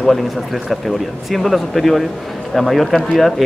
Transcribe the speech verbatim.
igual en esas tres categorías, siendo las superiores la mayor cantidad.